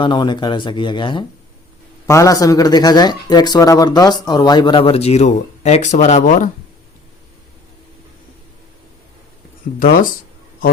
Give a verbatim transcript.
न होने कारण ऐसा किया गया है। पहला समीकरण देखा जाए, x बराबर दस और y बराबर जीरो। x बराबर दस